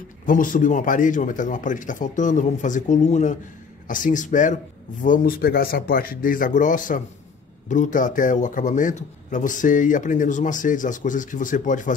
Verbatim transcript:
Vamos subir uma parede, uma metade de uma parede que tá faltando, vamos fazer coluna, assim espero. Vamos pegar essa parte desde a grossa, bruta até o acabamento, para você ir aprendendo os macetes, as coisas que você pode fazer